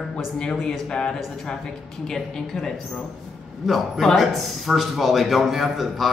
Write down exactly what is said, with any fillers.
was nearly as bad as the traffic can get in Querétaro. No, but, but first of all, they don't have the